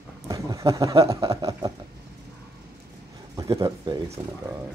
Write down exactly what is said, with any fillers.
Look at that face, oh my God.